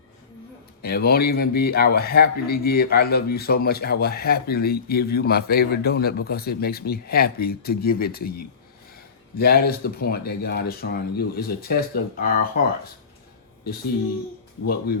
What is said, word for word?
And it won't even be, I will happily give, I love you so much, I will happily give you my favorite donut because it makes me happy to give it to you. That is the point that God is trying to do. It's a test of our hearts to see what we